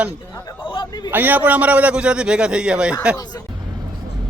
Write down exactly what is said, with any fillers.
અહીંયા પણ અમારા બધા ગુજરાતી ભેગા થઈ ગયા ભાઈ.